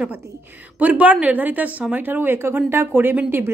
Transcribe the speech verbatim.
राष्ट्रपति पूर्व निर्धारित समय ठारू एक घंटा बीस मिनिट